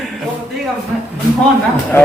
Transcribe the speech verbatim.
ปกติก็มันห้อนนะ